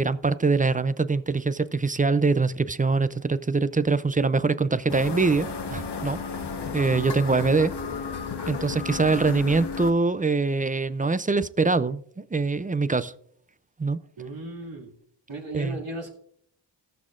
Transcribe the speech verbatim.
gran parte de las herramientas de inteligencia artificial, de transcripción, etcétera, etcétera, etcétera, funcionan mejores con tarjetas de Nvidia, ¿no? Eh, yo tengo A M D, entonces quizás el rendimiento eh, no es el esperado, eh, en mi caso, ¿no? Mm, mira, yo, Eh, no, yo no sé.